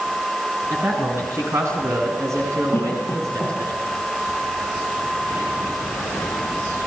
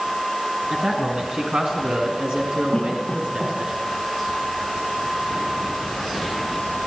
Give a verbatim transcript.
At that moment, she crossed the road as if to avoid footsteps.